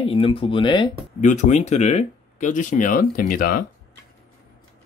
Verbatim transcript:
있는 부분에 요 조인트를 껴주시면 됩니다.